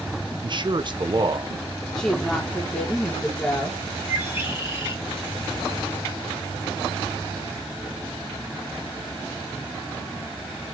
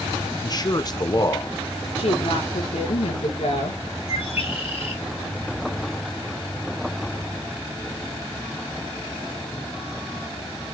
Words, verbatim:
You sure it's the law? To not forget him to go.